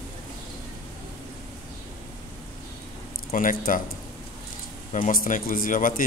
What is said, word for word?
conectado. Vai mostrar inclusive a bateria.